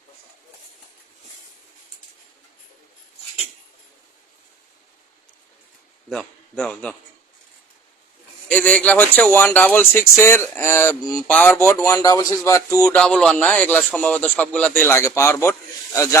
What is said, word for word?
দাও দাও দাও এই যে এগুলা হচ্ছে ওয়ান ডাবল সিক্স এর পাওয়ার বোর্ড, ওয়ান ডাবল সিক্স বা টু ডাবল ওয়ান না, এগুলা সম্ভবত সবগুলাতেই লাগে পাওয়ার বোর্ড।